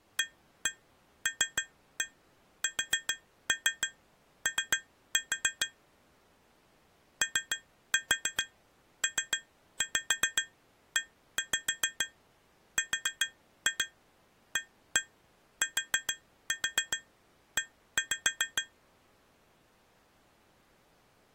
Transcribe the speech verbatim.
(no speech)